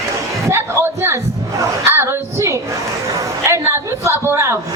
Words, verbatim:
Cette audience a reçu un avis favorable